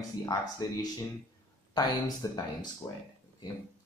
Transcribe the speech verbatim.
the acceleration times the time squared. Okay,